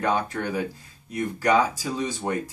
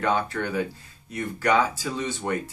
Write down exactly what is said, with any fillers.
doctor that you've got to lose weight